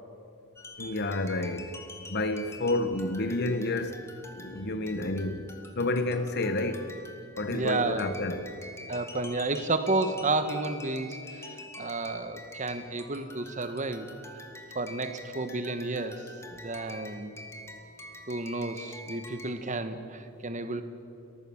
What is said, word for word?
Yeah, right. By four billion years, you mean, I mean, nobody can say, right? What is going to Yeah, happen? happen. Yeah, if suppose our human beings uh, can able to survive for next four billion years, then who knows? We people can can able